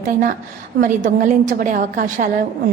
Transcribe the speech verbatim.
అయినా మరి దొంగలించబడే అవకాశాలు